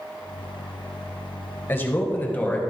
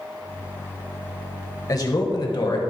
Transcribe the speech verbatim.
As you open the door,